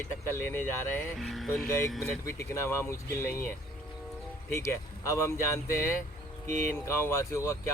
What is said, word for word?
टक्कर लेने जा रहे हैं तो इनका एक मिनट भी टिकना वहाँ मुश्किल नहीं है। ठीक है, अब हम जानते हैं कि इन गाँव वासियों का क्या